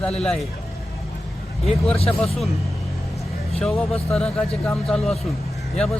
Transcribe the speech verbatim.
झालेला आहे। एक वर्षापासून शेवगाव बस स्थानकाचे काम चालू असून या बस